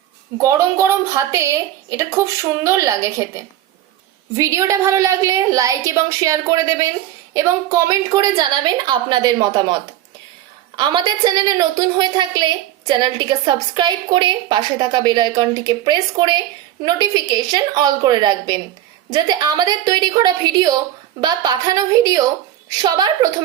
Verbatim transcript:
গরম গরম ভাতে এটা খুব সুন্দর লাগে খেতে। ভিডিওটা ভালো লাগলে লাইক এবং শেয়ার করে দেবেন এবং কমেন্ট করে জানাবেন আপনাদের মতামত। আমাদের চ্যানেলে নতুন হয়ে থাকলে চ্যানেলটিকে সাবস্ক্রাইব করে পাশে থাকা বেল আইকনটিকে প্রেস করে নোটিফিকেশন অল করে রাখবেন, যাতে আমাদের তৈরি করা ভিডিও বা পাঠানো ভিডিও সবার প্রথমে